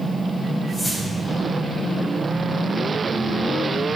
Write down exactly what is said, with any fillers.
(no speech)